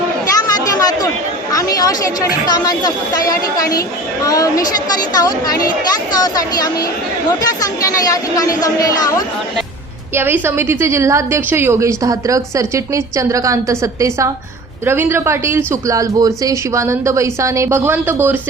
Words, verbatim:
त्या माध्यमातून आम्ही अशैक्षणिक कामांचा सुद्धा या ठिकाणी निषेध करीत आहोत आणि त्याचसाठी आम्ही मोठ्या संख्येने या ठिकाणी जमलेलो आहोत। यावेळी समितीचे जिल्हाध्यक्ष योगेश धात्रक, सरचिटणीस चंद्रकांत सत्तेसा, रवींद्र पाटील, सुखलाल बोरसे, शिवानंद बैसाने, भगवंत बोरसे